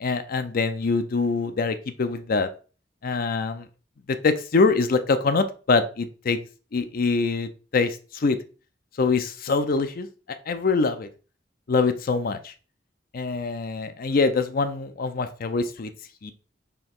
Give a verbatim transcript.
and, and then you do the arequipe with that. Um, the texture is like coconut, but it takes it, it tastes sweet, so it's so delicious. I, I really love it, love it so much. And, and yeah, that's one of my favorite sweets here.